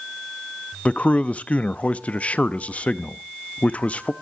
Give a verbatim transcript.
The crew of the schooner hoisted a shirt as a signal, which was for